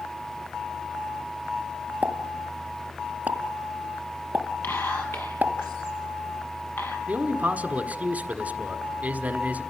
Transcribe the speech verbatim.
The only possible excuse for this book is that it is